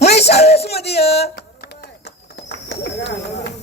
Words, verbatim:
म्हैसाळ मध्ये